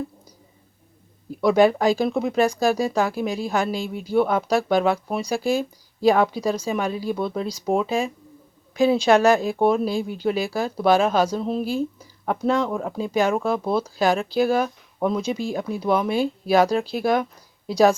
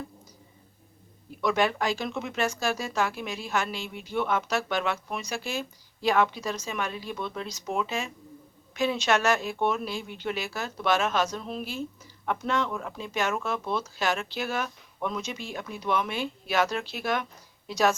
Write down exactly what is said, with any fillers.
और bell icon को भी प्रेस कर दें ताकि मेरी हर नई वीडियो आप तक बर वक्त पहुँच सके। ये आपकी तरफ से हमारे लिए बहुत बड़ी सपोर्ट है। फिर इंशाल्लाह एक और नई वीडियो लेकर दोबारा हाजिर होंगी। अपना और अपने प्यारों का बहुत ख्याल रखिएगा और मुझे भी अपनी दुआ में याद रखिएगा। इजाज़त